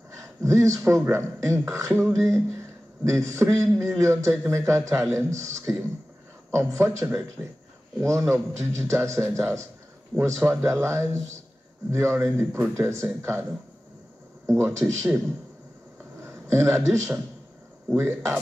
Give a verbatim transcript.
This program, including the three million technical talent scheme, unfortunately, one of digital centers was vandalized during the protests in Kano. What a shame. In addition, we are